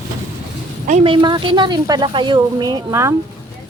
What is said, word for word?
Ay, may makina rin pala kayo, ma'am.